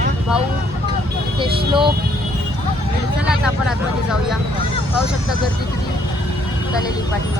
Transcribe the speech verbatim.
भाऊ, इथे श्लोक. चला आता आपण आतमध्ये जाऊया. पाहू शकता गर्दी किती झालेली पाठी.